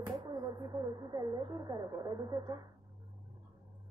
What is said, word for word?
Let's move on to the pelle turkara ko ready to